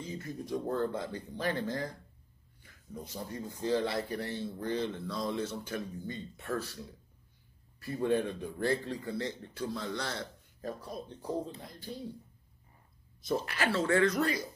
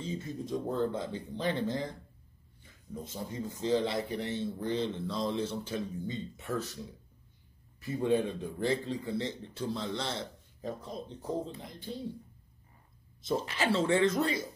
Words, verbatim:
These people just worry about making money, man. You know, some people feel like it ain't real and all this. I'm telling you, me personally, people that are directly connected to my life have caught the COVID nineteen. So I know that is real.